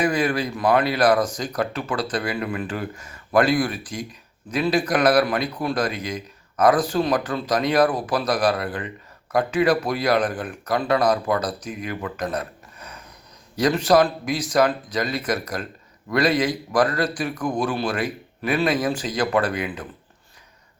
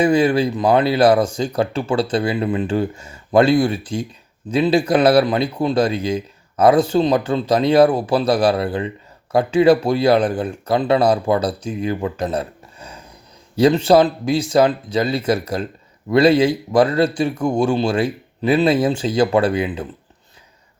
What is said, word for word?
உயர்வை மாநில அரசு கட்டுப்படுத்த வேண்டும் என்று வலியுறுத்தி திண்டுக்கல் நகர் மணிக்கூண்டு அருகே அரசு மற்றும் தனியார் ஒப்பந்தக்காரர்கள், கட்டிட பொறியாளர்கள் கண்டன ஆர்ப்பாட்டத்தில் ஈடுபட்டனர். எம்சாண்ட் பிசாண்ட் ஜல்லிக்கற்கள் விலையை வருடத்திற்கு ஒரு முறை நிர்ணயம் செய்யப்பட வேண்டும்.